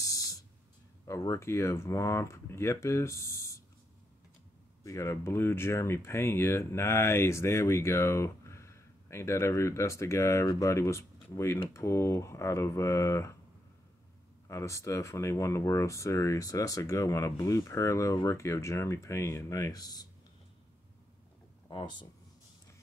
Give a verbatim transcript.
A rookie of Juan Yepes. We got a blue Jeremy Pena. Nice. There we go. Ain't that every? That's the guy everybody was waiting to pull out of uh, out of stuff when they won the World Series. So that's a good one. A blue parallel rookie of Jeremy Pena. Nice. Awesome.